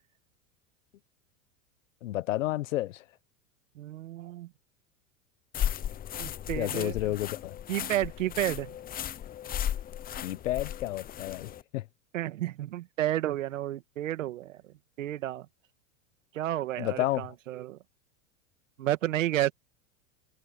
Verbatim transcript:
बता दो आंसर। हम्म, क्या सोच रहे हो कुछ और? Keypad keypad. कीपैड क्या होता है भाई? पैड हो गया ना, वो पेड हो गया यार, पेड आ। क्या होगा यार बताओ। इसका आंसर? मैं तो नहीं गया।